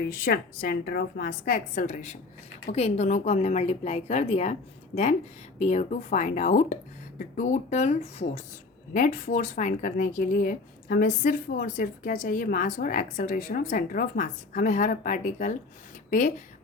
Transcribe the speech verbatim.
Centre of mass का acceleration. Okay, इन दोनों को हमने मल्टीप्लाई कर दिया। Then we have to find out the total force. Net force find करने के लिए हमें सिर्फ और सिर्फ क्या चाहिए, मास और acceleration of centre of mass. हमें हर पार्टिकल पे